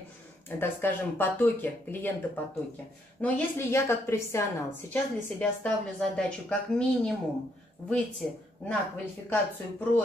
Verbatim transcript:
так скажем, потоки, клиенты-потоки. Но если я как профессионал сейчас для себя ставлю задачу как минимум выйти на квалификацию про